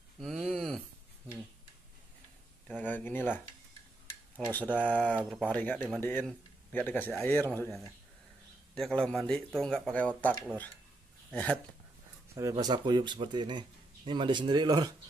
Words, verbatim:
Hmm, hmm. Kayak gini lah. Kalau sudah berapa hari nggak dimandiin, nggak dikasih air maksudnya. Dia kalau mandi tuh nggak pakai otak lur. Lihat, sampai basah kuyup seperti ini. Ini mandi sendiri lur.